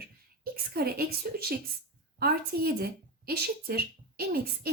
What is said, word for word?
X kare eksi üç x artı yedi eşittir mx